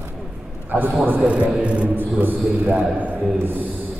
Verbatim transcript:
I just want to take that interview to a city that is